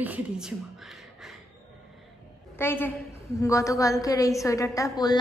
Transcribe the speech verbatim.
রেখে দিয়েছি মা। তাই যে গতকালকের এই সোয়েটারটা পরলাম।